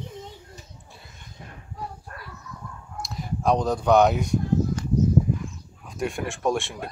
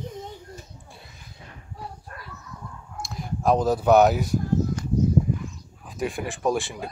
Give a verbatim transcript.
I would advise, after you finish polishing the